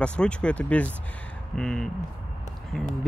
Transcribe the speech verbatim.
Рассрочку это без,